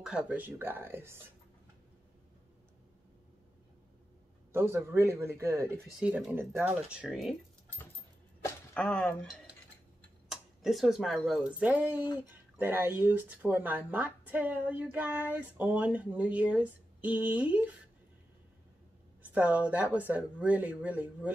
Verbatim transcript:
covers, you guys. Those are really, really good if you see them in the Dollar Tree. Um, this was my rosé that I used for my mocktail, you guys, on New Year's Eve. So that was a really, really, really